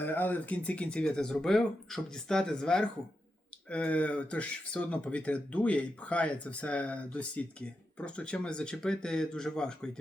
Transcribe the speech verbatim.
Але в кінці кінців я це зробив, щоб дістати зверху. Тож все одно повітря дує і пхає це все до сітки. Просто чимось зачепити дуже важко.